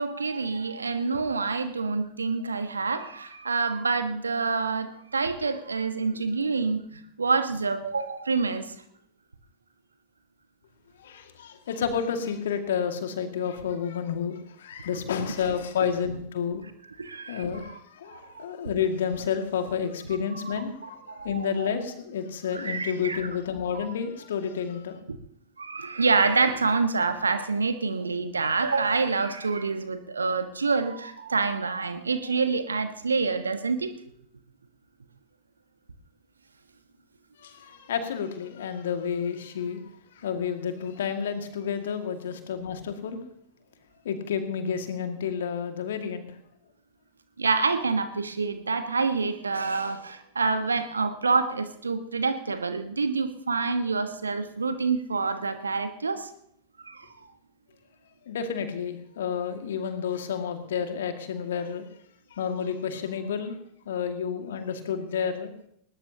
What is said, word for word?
Kiri, and no, I don't think I have. Uh, but the title is intriguing. What's the premise? It's about a secret uh, society of a woman who dispense uh, poison to uh, rid themselves of experienced men in their lives. It's uh, contributing with a modern day storytelling. Term. Yeah, that sounds uh, fascinatingly dark. I love stories with a dual timeline. It really adds layer, doesn't it? Absolutely, and the way she uh, weaved the two timelines together was just uh, masterful. It kept me guessing until uh, the very end. Yeah, I can appreciate that. I hate uh, uh, when a plot is too predictable. Did you find yourself rooting for the characters? Definitely, uh, even though some of their action were normally questionable, uh, you understood their